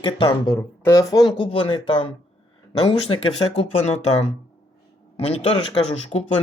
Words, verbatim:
Там беру. Телефон куплений там. Наушники все куплено там. Монітори ж кажу, ж куплений.